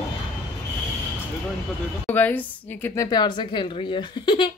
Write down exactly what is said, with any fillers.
दे दो इनको, दे दो। तो गाइस ये कितने प्यार से खेल रही है।